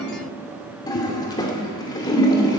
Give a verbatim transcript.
(no speech)